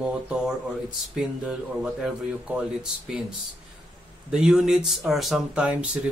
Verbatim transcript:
motor or its spindle or whatever you call it spins. The units are sometimes